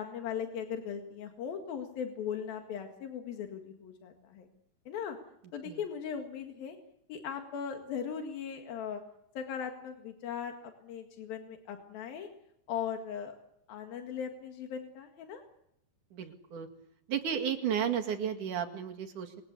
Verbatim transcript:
सामने वाले की अगर गलतियाँ हों तो उसे बोलना प्यार से वो भी ज़रूरी हो जाता है। है ना? तो देखिए जी। मुझे उम्मीद है कि आप ज़रूर ये अ, सकारात्मक विचार अपने जीवन में अपनाएँ और आनंद लें अपने जीवन का, है ना? बिल्कुल। देखिए, एक नया नज़रिया दिया आपने मुझे सोचने